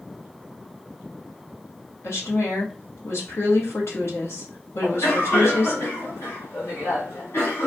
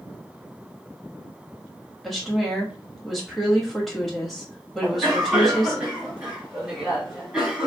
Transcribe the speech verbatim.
Echternach was purely fortuitous, but it was fortuitous